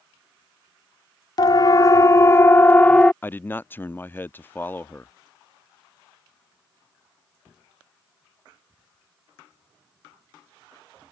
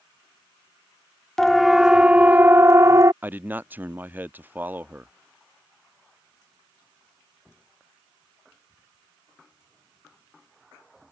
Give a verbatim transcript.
I did not turn my head to follow her.